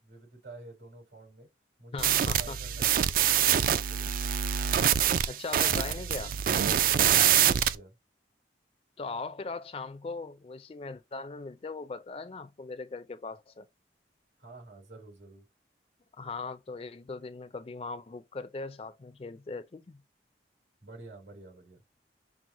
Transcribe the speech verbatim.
विविधता है दोनों फॉर्म में, मुझे भी ट्राई करना चाहिए। अच्छा आपने ट्राई नहीं किया? नहीं किया। तो आओ फिर आज शाम को उसी मैदान में मिलते हैं, वो पता है ना आपको मेरे घर के पास है। हाँ हाँ, जरूर जरूर। हाँ तो एक दो दिन में कभी वहां बुक करते हैं, साथ में खेलते हैं, ठीक है। बढ़िया बढ़िया बढ़िया।